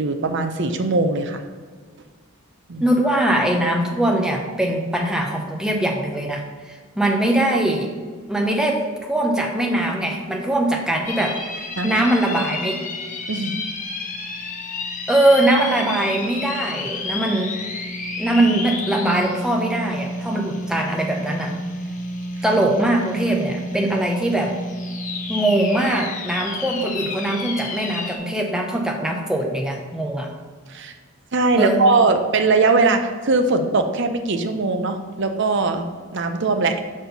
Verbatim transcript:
อยู่ประมาณสี่ชั่วโมงเลยค่ะนุชว่าไอ้น้ำท่วมเนี่ยเป็นปัญหาของกรุงเทพอย่างหนึ่งเลยนะมันไม่ได้มันไม่ได้ท่วมจากแม่น้ำไงมันท่วมจากการที่แบบน้ำมันระบายไม่เออน้ำมันระบายไม่ได้น้ำมันน้ำมันระบายลงท่อไม่ได้อะท่อมันอุดตันอะไรแบบนั้นอ่ะตลกมากกรุงเทพเนี่ยเป็นอะไรที่แบบงงมากน้ำท่วมคนอื่นเขาน้ำท่วมจากแม่น้ำจากกรุงเทพน้ำท่วมจากน้ำฝนอย่างเงี้ยงงอ่ะใช่เอแล้วก็อเป็นระยะเวลาคือฝนตกแค่ไม่กี่ชั่วโมงเนาะแล้วก็น้ำท่วมแหละ